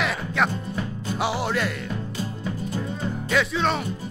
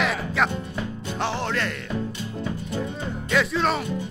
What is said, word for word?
Yes, oh yeah. Yes, you don't